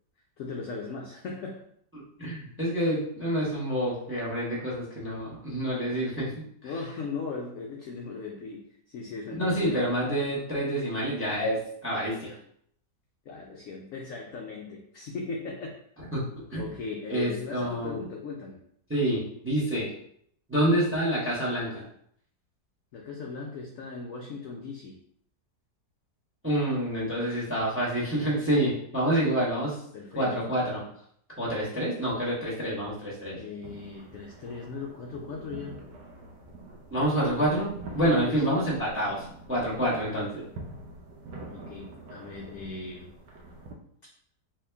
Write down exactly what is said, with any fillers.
Tú te lo sabes más. Es que uno es un bobo que aprende cosas que no, no le sirven. No, no, el, el hecho de ti, sí, sí, No, sí, pero definitivamente. más de tres decimales ya es avaricia. Claro, sí, exactamente. Sí. Ok, eh, ¿tienes otra Esto, pregunta? Cuéntame. sí, dice, ¿dónde está la Casa Blanca? La Casa Blanca está en Washington, D C. Mm, entonces sí estaba fácil. Sí, vamos igual, vamos cuatro Perfecto. cuatro. ¿Como tres tres? No, creo tres tres, vamos tres tres. Eh, tres tres, ¿no era cuatro cuatro ya? ¿Vamos cuatro cuatro? Bueno, en fin, vamos empatados. cuatro cuatro entonces. Ok, a ver, eh,